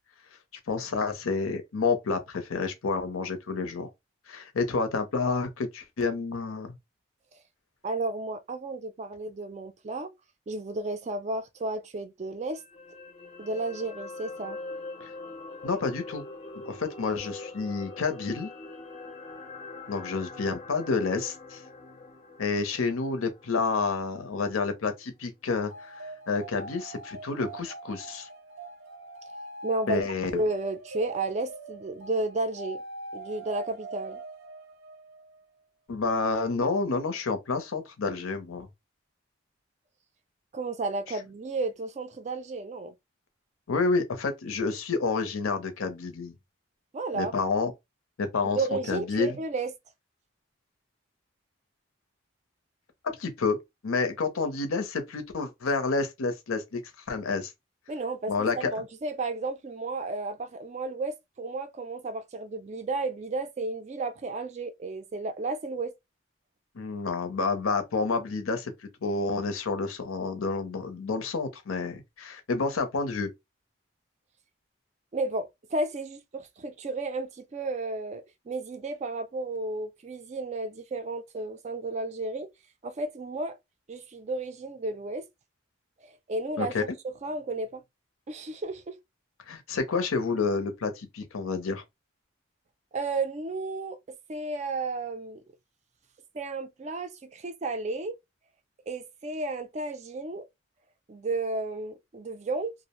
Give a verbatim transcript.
Je pense ça, c'est mon plat préféré. Je pourrais en manger tous les jours. Et toi, t'as un plat que tu aimes? euh, Alors moi, avant de parler de mon plat, je voudrais savoir, toi, tu es de l'Est de l'Algérie, c'est ça? Non, pas du tout. En fait, moi, je suis kabyle, donc je ne viens pas de l'Est. Et chez nous, les plats, on va dire les plats typiques euh, euh, kabyles, c'est plutôt le couscous. Mais on va dire Et que tu es à l'Est de d'Alger, du- de la capitale. bah non, non, non, je suis en plein centre d'Alger, moi. Comment ça, la Kabylie est au centre d'Alger? Non. Oui, oui, en fait, je suis originaire de Kabylie. Mes Voilà. parents, mes parents sont D'origine, tu es kabyles, de l'Est. un petit peu. Mais quand on dit l'Est, c'est plutôt vers l'Est, l'Est, l'Est, l'extrême Est. Mais non, pas Bon, la, spécialement. Ka- Tu sais, par exemple, moi, euh, à part- moi l'Ouest, pour moi, commence à partir de Blida, et Blida, c'est une ville après Alger. Et c'est là, là, c'est l'Ouest. non, bah, bah, pour moi, Blida, c'est plutôt, on est sur le, cen- dans, dans- dans le centre, mais, mais bon, c'est un point de vue. Mais bon, ça, c'est juste pour structurer un petit peu euh, mes idées par rapport aux cuisines différentes euh, au sein de l'Algérie. En fait, moi, je suis d'origine de l'Ouest, et nous, la Ok. chouchoura, on ne connaît pas. C'est quoi chez vous le, le plat typique, on va dire? Euh, nous, c'est euh, c'est un plat sucré-salé et c'est un tagine de, de viande.